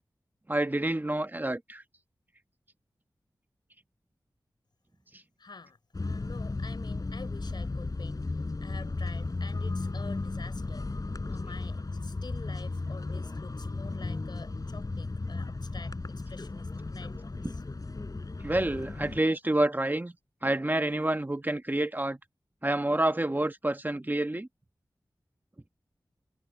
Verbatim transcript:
I didn't know that. Ha, uh, no, I mean, I wish I could paint. I have tried and it's a disaster. Uh, my still life always looks more like a chaotic, uh, abstract, expressionist nightmares. Well, at least you are trying. I admire anyone who can create art. I am more of a words person, clearly.